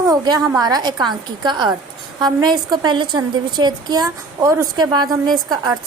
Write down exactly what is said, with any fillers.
हो गया हमारा एकांकी का अर्थ। हमने इसको पहले छंद विच्छेद किया और उसके बाद हमने इसका अर्थ